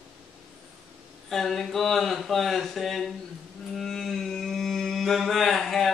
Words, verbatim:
And go on the phone and said, mm, no matter how